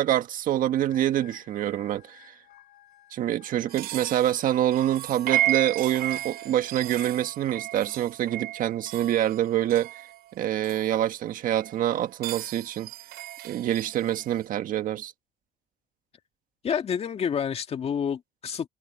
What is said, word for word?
artısı olabilir diye de düşünüyorum ben. Şimdi çocuk mesela sen oğlunun tabletle oyun başına gömülmesini mi istersin yoksa gidip kendisini bir yerde böyle e, yavaştan iş hayatına atılması için e, geliştirmesini mi tercih edersin? Ya dediğim gibi ben işte bu kısıt